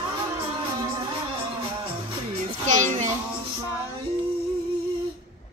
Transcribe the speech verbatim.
It's gaming.